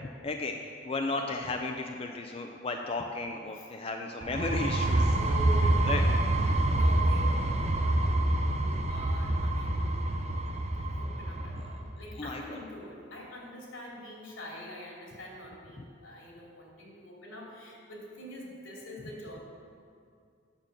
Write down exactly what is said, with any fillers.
Okay, who are not having difficulties while talking or having some memory issues, right? Like I My God. control. I understand being shy. I understand not being, uh, you know, wanting to open up. But the thing is, this is the job